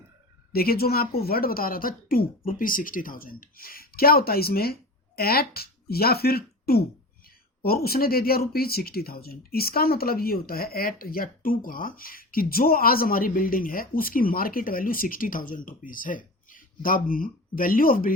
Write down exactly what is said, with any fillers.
देखिए जो मैं आपको वर्ड बता रहा था टू रुपीज सिक्सटी थाउजेंड, क्या होता है इसमें एट या फिर टू और उसने दे दिया रुपीज सिक्सटी थाउजेंड। इसका मतलब ये होता है एट या टू का कि जो आज हमारी बिल्डिंग है उसकी market value sixty thousand rupees है। The value of